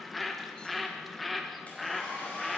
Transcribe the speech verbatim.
(no speech)